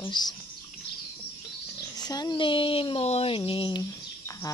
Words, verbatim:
Sunday morning.